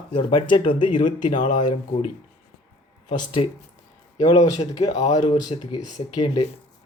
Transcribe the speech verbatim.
இதோட பட்ஜெட் வந்து இருபத்தி நாலாயிரம் கோடி. ஃபஸ்ட்டு எவ்வளோ வருஷத்துக்கு? ஆறு வருஷத்துக்கு. செகண்டு